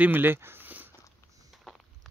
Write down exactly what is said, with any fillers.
मिले।